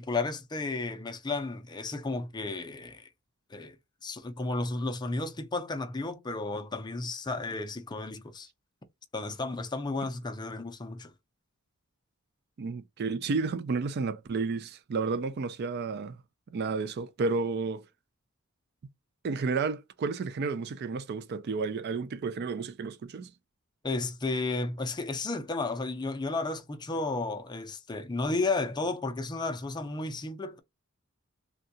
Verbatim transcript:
populares te mezclan ese como que, eh, so- como los, los sonidos tipo alternativo, pero también sa- eh, psicodélicos. Están, están, están muy buenas esas canciones, me gustan mucho. Mm, Que sí, déjame ponerlas en la playlist. La verdad no conocía nada de eso, pero en general, ¿cuál es el género de música que menos te gusta a ti? ¿O hay algún tipo de género de música que no escuches? Este, es que ese es el tema, o sea, yo, yo la verdad escucho, este, no diría de todo porque es una respuesta muy simple,